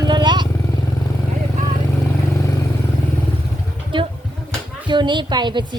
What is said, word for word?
เลยแหละจูจูนี่ไปไปสิ